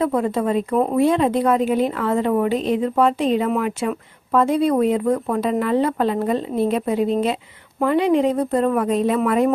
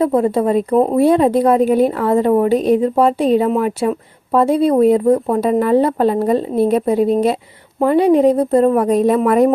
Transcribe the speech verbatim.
பொறுத்த வரைக்கும் உயர் அதிகாரிகளின் ஆதரவோடு எதிர்பார்த்த இடமாற்றம், பதவி உயர்வு போன்ற நல்ல பலன்கள் நீங்கள் பெறுவீங்க. மன நிறைவு பெறும் வகையில் மறைமுக